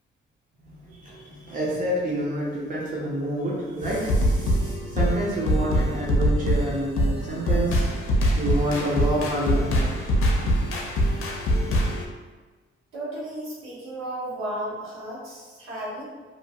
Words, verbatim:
Exactly, you know, it depends on the mood, right? Sometimes you want an adventure, and sometimes you want a local. Totally, speaking of warm hugs, have you